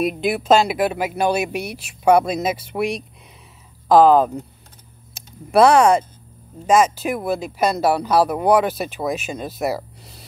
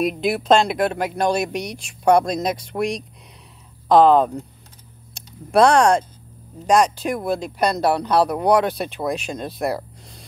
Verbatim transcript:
We do plan to go to Magnolia Beach probably next week. Um, but that too will depend on how the water situation is there.